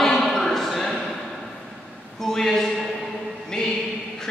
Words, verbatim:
person who is me.